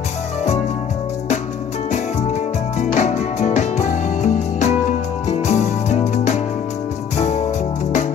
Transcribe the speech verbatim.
(no speech)